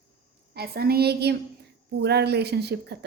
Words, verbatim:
ऐसा नहीं है कि पूरा रिलेशनशिप ख़त्म